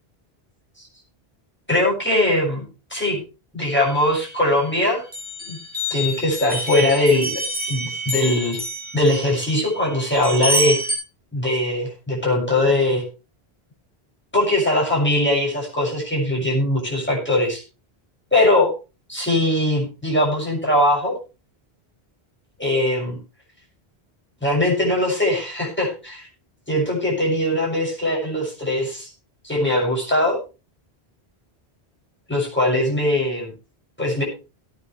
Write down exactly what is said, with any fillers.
Creo que sí, digamos, Colombia tiene que estar fuera del, del, del ejercicio cuando se habla de, de, de pronto de, porque está la familia y esas cosas que influyen en muchos factores. Pero si, digamos, en trabajo, eh, realmente no lo sé. Siento que he tenido una mezcla en los tres que me ha gustado, los cuales me, pues me,